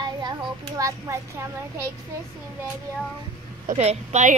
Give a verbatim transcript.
I hope you like my camera takes this video. Okay, bye.